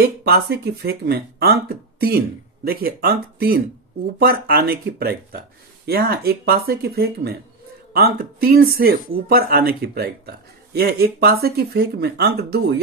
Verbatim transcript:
एक पासे की फेंक में अंक तीन, देखिए अंक तीन ऊपर आने की प्रायिकता, यहाँ एक पासे की फेंक में अंक तीन से ऊपर आने की प्रायिकता, यह एक पासे की फेंक में अंक दो